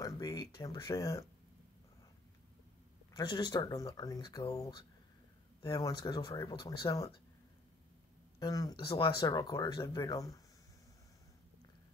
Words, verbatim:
Might be ten percent. I should just start doing the earnings calls. They have one scheduled for April twenty-seventh. And this is the last several quarters they've been on.